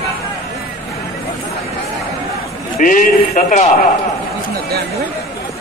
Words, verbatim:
बीस सत्रह